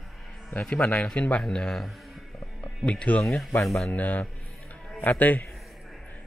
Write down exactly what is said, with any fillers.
Đấy, phiên bản này là phiên bản uh, bình thường nhé, bản bản uh, a tê.